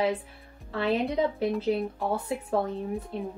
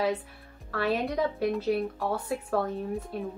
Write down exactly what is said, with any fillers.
Guys, I ended up binging all six volumes in